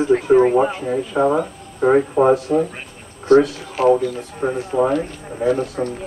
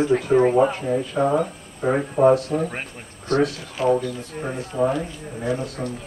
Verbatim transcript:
The two are watching each other very closely. Chris holding the sprinter's lane and Emerson